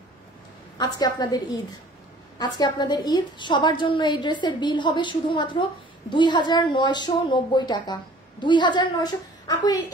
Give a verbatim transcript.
আজকে আপনাদের ঈদ, আজকে আপনাদের ঈদ, সবার জন্য এই ড্রেসের বিল হবে শুধুমাত্র দুই হাজার নয়শো নব্বই টাকা। দুই হাজার নয়শো আপু